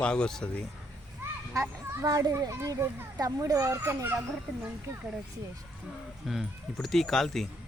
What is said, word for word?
బాగా వస్తుంది. వాడు వీడు తమ్ముడు ఎవరికైనా ఎరగొడుతున్నాక ఇక్కడ వచ్చి ఇప్పుడు తీ కాల్తీ